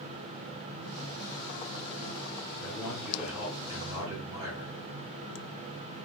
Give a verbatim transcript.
I want you to help and not admire.